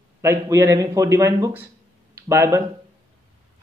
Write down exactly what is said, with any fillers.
Like we are having four divine books: Bible,